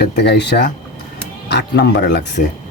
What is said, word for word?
এর থেকে আইসা আট নম্বরে লাগছে